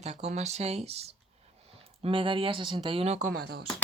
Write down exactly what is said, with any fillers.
coma seis me daría sesenta y uno coma dos.